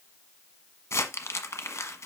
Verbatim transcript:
(no speech)